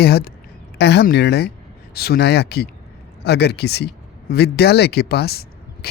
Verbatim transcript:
बेहद अहम निर्णय सुनाया कि अगर किसी विद्यालय के पास